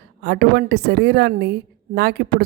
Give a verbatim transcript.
అటువంటి శరీరాన్ని నాకిప్పుడు